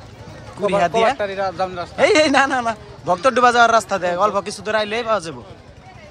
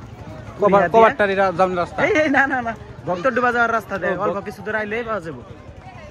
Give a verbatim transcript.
কুড়িয়া দিয়ে এই না না না ভক্ত ডুবা যাওয়ার রাস্তা দেয় অল্প কিছু দূর আইলেই পাওয়া যাবো।